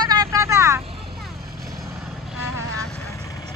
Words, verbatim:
Tata. হ্যাঁ হ্যাঁ আচ্ছা।